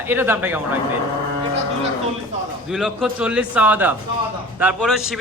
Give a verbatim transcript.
এটা দামটা কেমন রাখবেন? এটা দুই লক্ষ চল্লিশ চাওয়া দাম। তারপরে